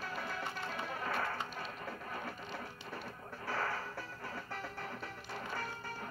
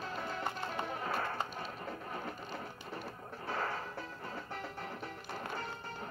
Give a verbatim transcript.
(no speech)